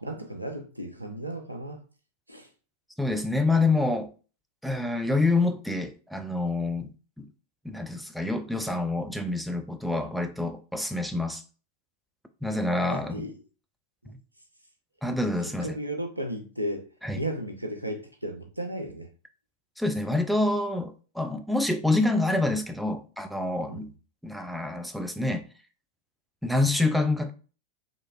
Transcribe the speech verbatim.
なんとかなるっていう感じなのかな。そうですね。まあでも、うん、余裕を持って、あの、なんていうんですか、よ、予算を準備することは割とお勧めします。なぜなら、いいあ、どうぞどうぞすみません。せっかくヨーロッパに行ってはい。にはくみっかで帰ってきたらもったいないよね。そうですね。割と、まあ、もしお時間があればですけど、あの、な、そうですね。何週間か